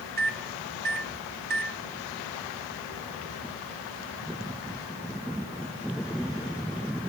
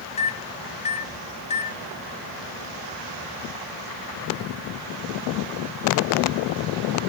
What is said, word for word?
(no speech)